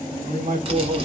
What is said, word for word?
My four